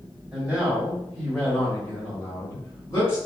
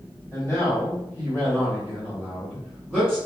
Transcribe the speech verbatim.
And now, he ran on again aloud, let's